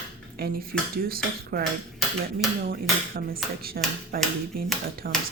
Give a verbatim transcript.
And if you do subscribe, let me know in the comment section by leaving a thumbs